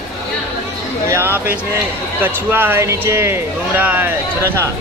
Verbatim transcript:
यहाँ पे इसमें कछुआ है नीचे घूम रहा है छोटा सा।